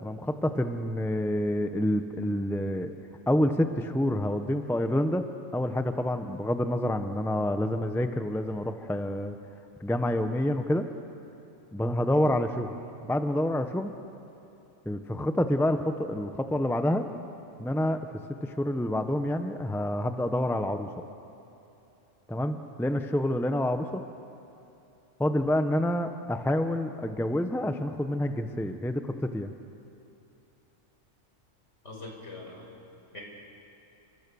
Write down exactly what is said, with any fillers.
انا مخطط ان ال ال اول ست شهور هقضيهم في ايرلندا. اول حاجه طبعا بغض النظر عن ان انا لازم اذاكر ولازم اروح آه، جامعه يوميا وكده، ب- هدور على شغل. بعد ما ادور على شغل، في خططي بقى الخطوه الخطوه اللي بعدها ان انا في الست شهور اللي بعدهم يعني ه- هبدا ادور على عروسه. تمام، لقينا الشغل ولقينا العروسه، فاضل بقى ان انا احاول اتجوزها عشان اخد منها الجنسيه. هي دي خطتي يعني. قصدك آه، يعني